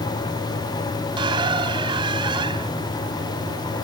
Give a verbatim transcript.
(no speech)